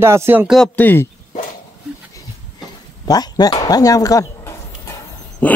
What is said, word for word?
đa xương cướp tì. Phải mẹ, phải nhang với con.